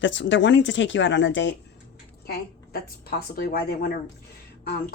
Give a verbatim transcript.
That's, they're wanting to take you out on a date. Okay. That's possibly why they want to um,